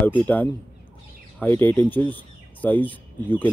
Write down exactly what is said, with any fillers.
five titan, height eight inches, size U K